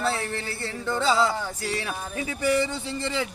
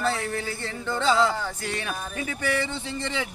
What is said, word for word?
వెలిగిండురా సీన ఇంటి పేరు సింగిరెడ్డి